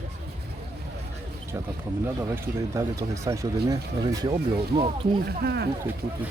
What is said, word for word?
Ta promenada, weź tutaj dalej trochę stań się ode mnie, ale się objął. No tu, tu, tu, tu, tu.